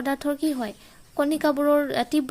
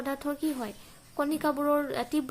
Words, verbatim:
পদাৰ্থৰ কি হয় কণিকাবোৰৰ তীব্ৰ